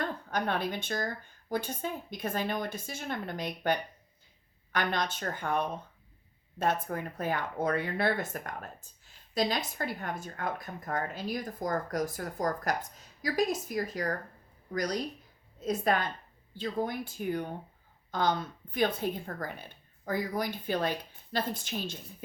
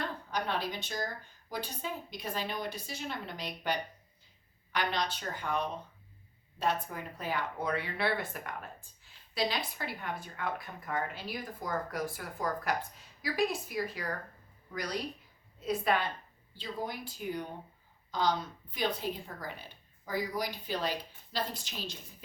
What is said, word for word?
Oh, I'm not even sure what to say because I know what decision I'm going to make, but I'm not sure how that's going to play out, or you're nervous about it. The next card you have is your outcome card, and you have the Four of Ghosts or the Four of Cups. Your biggest fear here, really, is that you're going to um, feel taken for granted, or you're going to feel like nothing's changing.